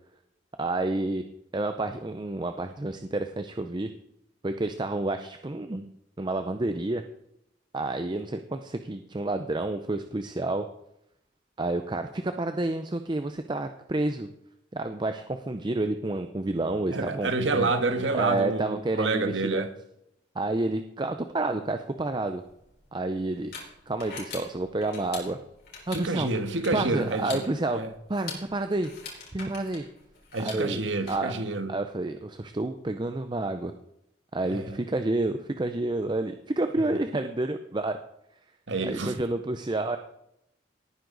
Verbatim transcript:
Aí, é uma parte, um- uma parte assim, interessante que eu vi foi que eles estavam, acho, tipo, num- numa lavanderia. Aí, eu não sei o que aconteceu, que tinha um ladrão, ou foi os policial. Aí o cara, fica parado aí, não sei o que, você tá preso. Aí, eu acho que confundiram ele com, um- com um vilão, eles Era, estavam era o querendo, gelado, era o gelado, é, estavam o, o querendo colega dele, investigar. é. Aí ele, calma, eu tô parado, o cara ficou parado. Aí ele, calma aí, policial, só vou pegar uma água. Aí o Fica policial, giro, fica giro. passa. Aí, Aí o tipo, policial, para, fica parado aí, fica parado aí. aí fica Aí, giro, fica aí, aí eu giro. falei, eu só estou pegando uma água. Aí ele, fica gelo, fica gelo. Aí ele, fica frio aí. Aí ele dele, vai. Aí ele, Aí congelou o policial.